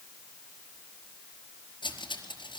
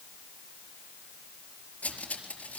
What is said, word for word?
(no speech)